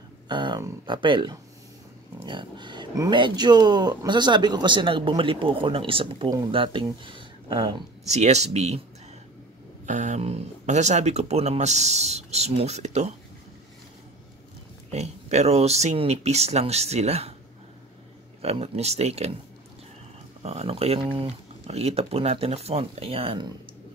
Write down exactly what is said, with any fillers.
um, papel. Yan. Medyo, masasabi ko kasi na bumili po ako ng isa pong dating uh, C S B. Um, masasabi ko po na mas smooth ito. Okay. Pero sing nipis lang sila. If I'm not mistaken. Uh, anong kayang makikita po natin na font? Ayan.